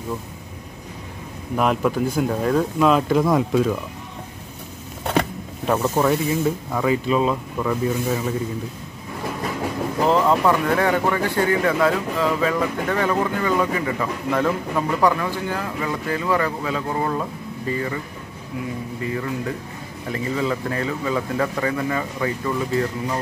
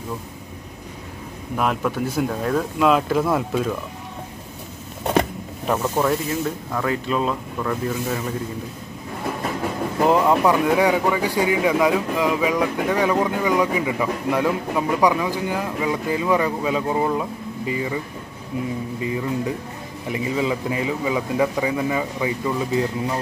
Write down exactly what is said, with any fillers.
നാൽപ്പത്തഞ്ച് സെൻറ്റ്, അതായത് നാട്ടിൽ നാൽപ്പത് രൂപ. എന്നിട്ട് അവിടെ കുറേ ഇരിക്കുന്നുണ്ട്, ആ റേറ്റിലുള്ള കുറേ ബിയറും കാര്യങ്ങളൊക്കെ ഇരിക്കുന്നുണ്ട്. അപ്പോൾ ആ പറഞ്ഞതിൽ ഏറെക്കുറെയൊക്കെ ശരിയുണ്ട്. എന്നാലും വെള്ളത്തിൻ്റെ വില കുറഞ്ഞ വെള്ളമൊക്കെ ഉണ്ട് കേട്ടോ. എന്നാലും നമ്മൾ പറഞ്ഞു വെച്ച് കഴിഞ്ഞാൽ വെള്ളത്തിലും വില കുറവുള്ള ബിയർ ബിയറുണ്ട്, അല്ലെങ്കിൽ വെള്ളത്തിനേലും വെള്ളത്തിൻ്റെ അത്രയും തന്നെ റേറ്റുള്ള ബിയറിനുള്ള